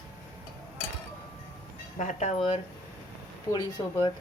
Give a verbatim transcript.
भातावर पोळीसोबत